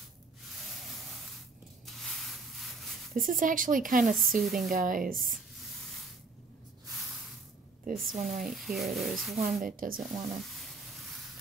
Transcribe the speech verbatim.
This is actually kind of soothing, guys. This one right here, there's one that doesn't want to